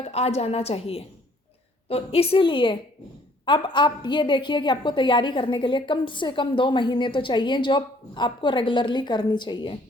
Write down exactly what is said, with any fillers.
आ जाना चाहिए। तो इसीलिए अब आप ये देखिए कि आपको तैयारी करने के लिए कम से कम दो महीने तो चाहिए, जो आपको रेगुलरली करनी चाहिए।